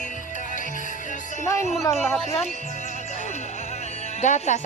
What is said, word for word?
Kinain mo lang lahat yan? Gatas.